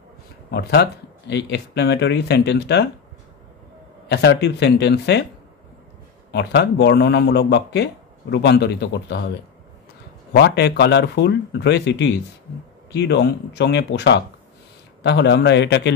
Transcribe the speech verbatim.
অর্থাৎ এই এক্সক্লেমেটরি সেন্টেন্সটা অ্যাসার্টিভ সেন্টেন্সে অর্থাৎ বর্ণনামূলক বাক্যে রূপান্তরিত করতে হবে। What a colourful dress it is, কী রং চঙে পোশাক। তাহলে আমরা এটাকে